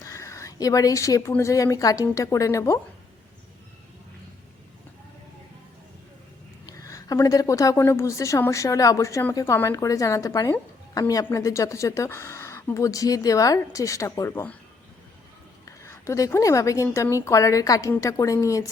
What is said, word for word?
এবার এই শেপ অনুযায়ী আমি কাটিংটা করে নেব। আপনাদের কোথাও কোনো বুঝতে সমস্যা হলে অবশ্যই আমাকে কমেন্ট করে জানাতে পারেন, আমি আপনাদের যথাযথ বুঝিয়ে দেওয়ার চেষ্টা করব। তো দেখুন এভাবে কিন্তু আমি কলারের কাটিংটা করে নিয়েছি।